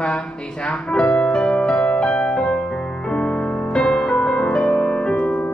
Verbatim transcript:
Fa thì sao?